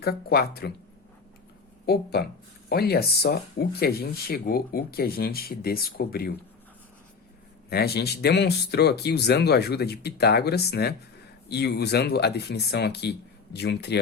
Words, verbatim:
quatro. Opa, olha só o que a gente chegou, o que a gente descobriu. Né? A gente demonstrou aqui, usando a ajuda de Pitágoras, né? E usando a definição aqui de um triângulo